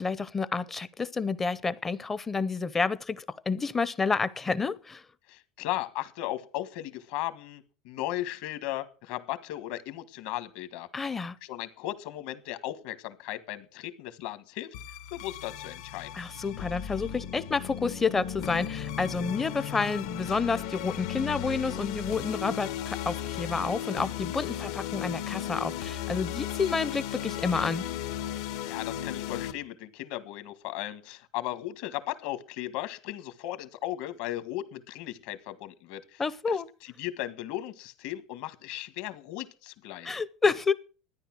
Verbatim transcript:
Vielleicht auch 'ne Art Checkliste, mit der ich beim Einkaufen dann diese Werbetricks auch endlich mal schneller erkenne? Klar, achte auf auffällige Farben, neue Schilder, Rabatte oder emotionale Bilder. Ah ja. Schon ein kurzer Moment der Aufmerksamkeit beim Betreten des Ladens hilft, bewusster zu entscheiden. Ach super, dann versuche ich echt mal fokussierter zu sein. Also mir befallen besonders die roten Kinder-Buenos und die roten Rabattaufkleber auf und auch die bunten Verpackungen an der Kasse auf. Also die ziehen meinen Blick wirklich immer an. Ja, das kann ich verstehen mit den Kinder-Bueno vor allem. Aber rote Rabattaufkleber springen sofort ins Auge, weil Rot mit Dringlichkeit verbunden wird. Ach Das so. aktiviert dein Belohnungssystem und macht es schwer, ruhig zu bleiben.